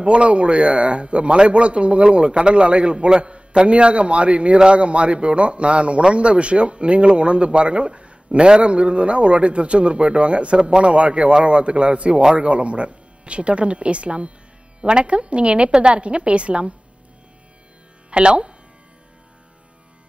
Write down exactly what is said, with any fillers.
போல உங்களுடைய மலை போல துன்பங்கள் உங்களுக்கு கடல் அலைகள் போல தண்ணியாக மாறி நீராக மாறி போயிடும். நான் உணர்ந்த விஷயம் நீங்களும் உணர்ந்து பாருங்கள். நேரம் இருந்ததுன்னா ஒரு வாட்டி திருச்செந்தூர் போயிட்டு வாங்க. சிறப்பான வாழ்க்கையை வாழ வாழ்த்துக்கள் அரசி. வாழ்க வளமுடன். தொடர்ந்து பேசலாம். வணக்கம், நீங்க இணைப்பில் தான் இருக்கீங்க, பேசலாம். ஹலோ